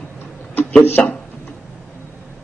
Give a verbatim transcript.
決算